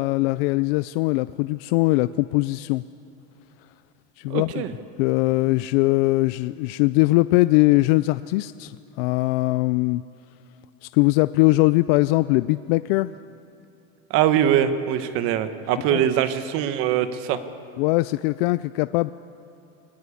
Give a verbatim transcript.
la réalisation et la production et la composition. Tu vois, okay. que je, je, je développais des jeunes artistes, euh, ce que vous appelez aujourd'hui par exemple les beatmakers. Ah oui, ouais, oui, je connais. Ouais. Un peu les ingé-sons, euh, tout ça. Ouais, c'est quelqu'un qui est capable